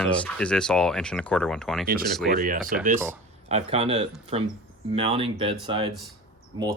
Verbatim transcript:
So, is this all inch and a quarter one twenty for inch the sleeve? Inch and a quarter, yeah. Okay, so this, cool. I've kind of, from mounting bedsides,